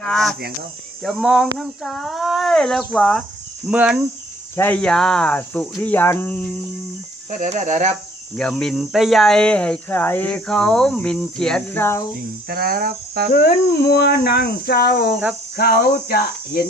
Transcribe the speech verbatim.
เสียงเขาจะมองทั้งซ้ายและขวาเหมือนชัยยาสุริยันก็ได้ได้รับอย่าหมิ่นไปใหญ่ให้ใครเขาหมิ่นเกียรติเราคืนมัวนั่งเศร้าเขาจะเห็น